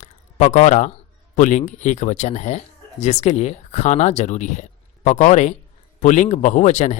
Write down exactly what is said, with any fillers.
Pakora pulling एक वचन है जिसके लिए खाना जरूरी है। पकौड़े पुल्लिंग बहुवचन है